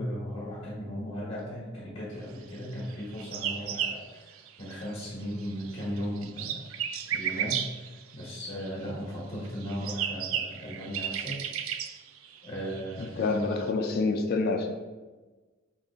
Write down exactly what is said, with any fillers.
وهاروح كان وهارجع تاني، كانت جات لي قبل كده، كان في فرصة إن أنا أروح من خمس سنين من كام يوم اليونان، بس لا أنا فضلت إن أنا أروح ألمانيا أحسن. أنت بقالك خمس سنين مستني عشان